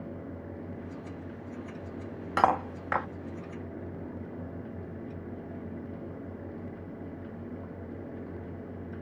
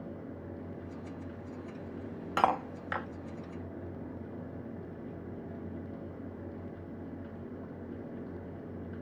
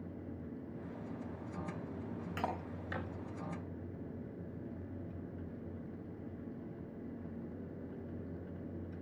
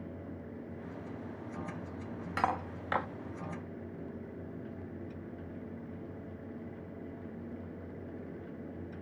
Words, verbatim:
(no speech)